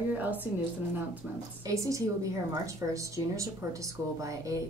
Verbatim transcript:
Your L C news and announcements. A C T will be here March first. Juniors report to school by eight